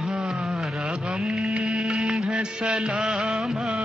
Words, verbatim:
रागम है सलामा।